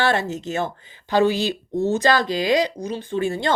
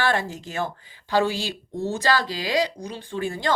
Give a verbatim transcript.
라는 얘기예요. 바로 이 오작의 울음소리는요.